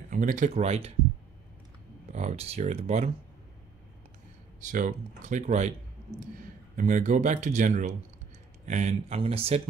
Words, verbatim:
I'm going to click right, uh, which is here at the bottom. So click right. I'm going to go back to general, and I'm going to set